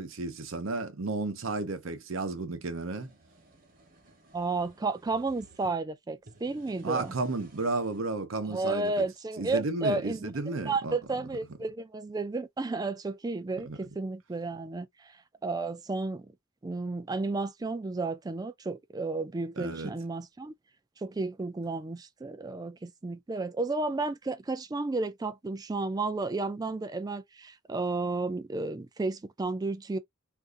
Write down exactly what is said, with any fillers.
Sisi sana. Non-side effects yaz bunu kenara. Aa, common side effects değil miydi? Aa, common. Bravo bravo. Common side evet, effects. Çünkü, İzledin mi? E, İzledin mi? Ben de tabii izledim izledim. Çok iyiydi. Kesinlikle yani. Son animasyondu zaten o. Çok büyükler evet. için animasyon. Çok iyi kurgulanmıştı. Kesinlikle evet. O zaman ben ka- kaçmam gerek tatlım şu an. Valla yandan da Emel e, e, Facebook'tan dürtüyor.